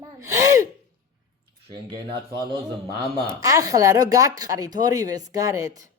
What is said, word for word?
შენ გენაცვალოს მამა. ახლა რო გაგყრით ორივეს გარეთ.